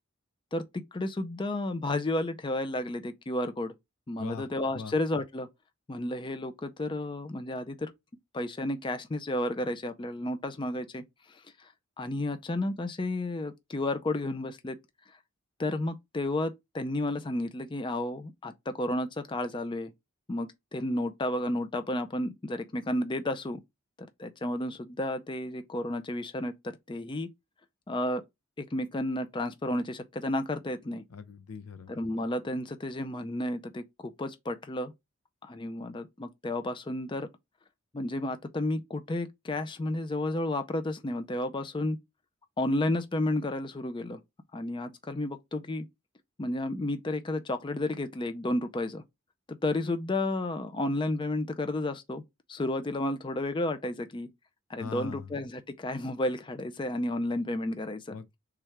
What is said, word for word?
तर तिकडे सुद्धा भाजीवाले ठेवायला लागले ते क्यूआर कोड. मला तर वाह! तेव्हा वाह! आश्चर्यच वाटलं. म्हणलं हे लोकं तर अ, म्हणजे आधी तर पैशाने कॅशनीच व्यवहार करायचे, आपल्याला नोटाच मागायचे आणि अचानक असे क्यूआर कोड घेऊन बसलेत. तर मग तेव्हा त्यांनी मला सांगितलं, की "अहो, आत्ता कोरोनाचा काळ चालू आहे. मग ते नोटा बघा, नोटा पण आपण जर एकमेकांना देत असू, तर त्याच्यामधून सुद्धा ते जे कोरोनाचे विषाणू आहेत, तर तेही अ, एकमेकांना ट्रान्सफर होण्याची शक्यता नाकारता येत नाही." अगदी खरं. तर मला त्यांचं ते जे म्हणणं आहे, तर ते खूपच पटलं आणि मला मग तेव्हापासून तर म्हणजे मग आता तर मी कुठे कॅश म्हणजे जवळ-जवळ वापरतच नाही. मग तेव्हापासून ऑनलाईनच पेमेंट करायला सुरू केलं आणि आजकाल मी बघतो, की म्हणजे मी तर एखादं चॉकलेट जरी घेतलं एक दोन रुपयाचं, तर तरीसुद्धा ऑनलाईन पेमेंट तर करतच असतो. सुरुवातीला मला थोडं वेगळं वाटायचं, की अरे दोन हां. रुपयांसाठी काय मोबाईल काढायचा आहे आणि ऑनलाईन पेमेंट करायचं. मग